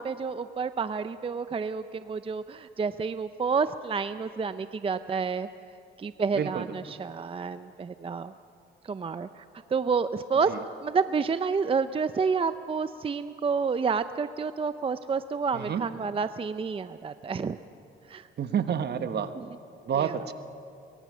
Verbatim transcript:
पे जो ऊपर पहाड़ी पे वो खड़े होके वो जो जैसे ही वो फर्स्ट लाइन उस गाने की गाता है कि पहला बिल्कुल, बिल्कुल। नशा एंड पहला कुमार, तो वो जी। फर्स्ट मतलब विजुअलाइज जैसे ही आप वो सीन को याद करते हो तो फर्स्ट फर्स्ट तो वो हुँ, आमिर खान हुँ। वाला सीन ही याद आता है। अरे वाह! बहुत या अच्छा।